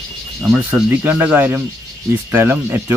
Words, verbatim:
നമ്മൾ ശ്രദ്ധിക്കേണ്ട കാര്യം ഈ സ്ഥലം ഏറ്റവും